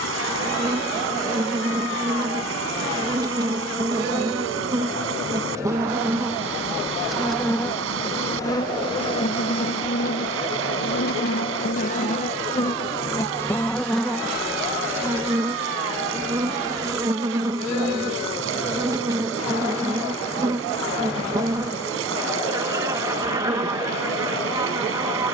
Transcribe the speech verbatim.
(no speech)